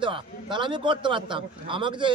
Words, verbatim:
দেওয়া, তাহলে আমি করতে পারতাম। আমাকে যে